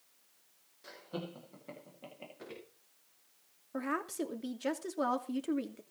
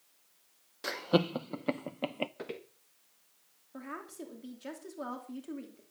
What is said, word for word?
Perhaps it would be just as well for you to read them.